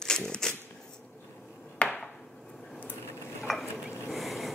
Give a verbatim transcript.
Good.